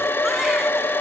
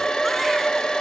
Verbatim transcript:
(no speech)